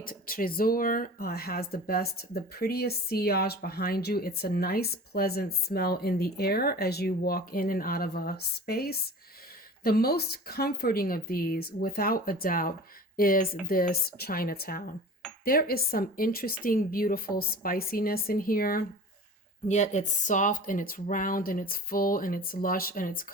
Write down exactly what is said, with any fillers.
Trésor uh, has the best, the prettiest sillage behind you. It's a nice, pleasant smell in the air as you walk in and out of a space. The most comforting of these, without a doubt, is this Chinatown. There is some interesting, beautiful spiciness in here, yet it's soft and it's round and it's full and it's lush and it's